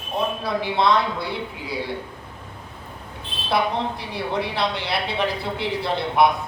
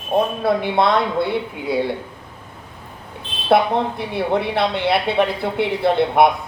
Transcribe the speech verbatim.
অন্য নিমাই হয়ে ফিরে এলেন। তখন তিনি হরিনামে একেবারে চোখের জলে ভাস